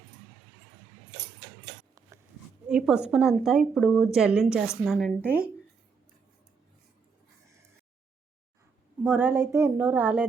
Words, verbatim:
ఈ పసుపునంతా ఇప్పుడు జల్లించేస్తున్నానండి. మొరాలైతే ఎన్నో రాలేదు.